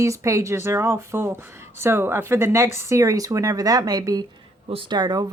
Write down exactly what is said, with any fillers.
these pages are all full. So uh, for the next series, whenever that may be, we'll start over.